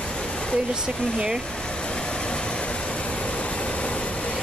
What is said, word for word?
They just stick them in here.